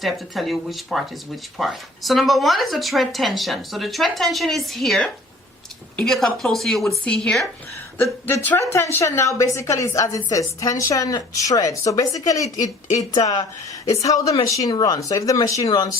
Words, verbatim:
I have to tell you which part is which part. So number one is the thread tension. So the thread tension is here. If you come closer, you would see here. The, the thread tension now basically is, as it says, tension thread. So basically it, it, it uh, it's how the machine runs. So if the machine runs